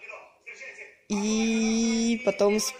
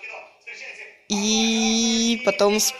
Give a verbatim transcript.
И потом